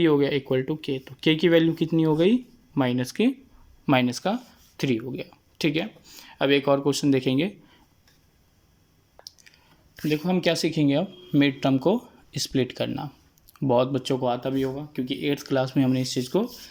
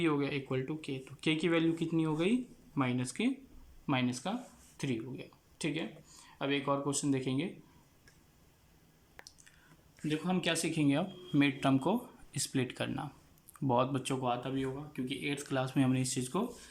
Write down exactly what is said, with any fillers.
हो गया equal to के, तो के की वैल्यू कितनी हो गई, माइनस के माइनस का थ्री हो गया। ठीक है, अब एक और क्वेश्चन देखेंगे। देखो हम क्या सीखेंगे अब, मिड टर्म को स्प्लिट करना। बहुत बच्चों को आता भी होगा क्योंकि एट्थ क्लास में हमने इस चीज़ को